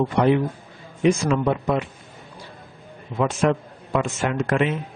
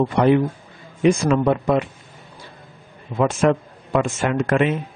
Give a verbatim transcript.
Five इस number पर WhatsApp पर सेंड करें।